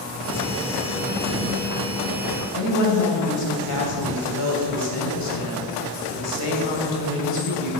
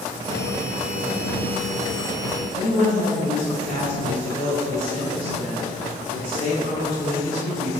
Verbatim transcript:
Anyone who is capacity to develop these things can stay from the latest review.